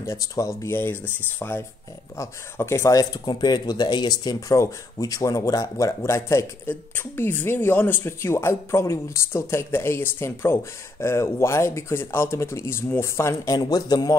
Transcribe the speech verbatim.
that's twelve B As, this is five. Well, okay, if I have to compare it with the A S ten Pro, which one would I what would I take? Uh, to be very honest with you, I probably would still take the A S ten Pro. Uh, why? Because it ultimately is more fun, and with the mod